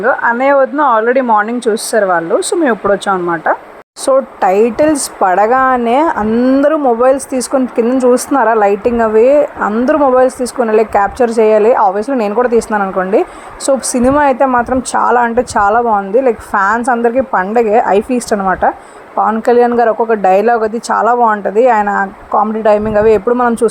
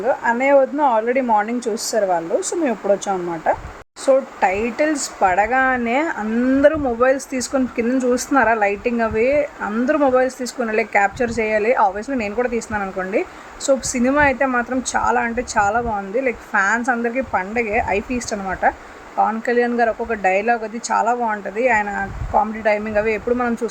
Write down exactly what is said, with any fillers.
అన్నయ్య వదిన already morning చూస్తారు వాళ్ళు. సో మేము ఇప్పుడు వచ్చాం అనమాట. సో టైటిల్స్ పడగానే అందరూ మొబైల్స్ తీసుకొని కింద చూస్తున్నారా లైటింగ్ అవి, అందరూ మొబైల్స్ తీసుకొని వెళ్ళి క్యాప్చర్ చేయాలి. ఆబ్వియస్లీ నేను కూడా తీస్తున్నాను అనుకోండి. సో సినిమా అయితే మాత్రం చాలా అంటే చాలా బాగుంది. లైక్ ఫ్యాన్స్ అందరికీ పండగే, ఐ ఫీస్ట్ అనమాట. పవన్ కళ్యాణ్ గారు ఒక్కొక్క డైలాగ్ అది చాలా బాగుంటుంది. ఆయన కామెడీ టైమింగ్ అవి ఎప్పుడు మనం చూస్తాం